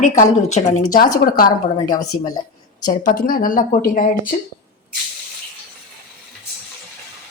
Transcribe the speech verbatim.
அப்படியே கலந்து வச்சிடலாம். நீங்கள் ஜாஸ்தி கூட காரம் போட வேண்டிய அவசியம் இல்லை. சரி, பார்த்தீங்கன்னா நல்லா கோட்டிங் ஆகிடுச்சு.